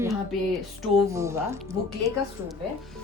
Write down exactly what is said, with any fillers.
यहाँ पे स्टोव होगा, वो क्ले का स्टोव है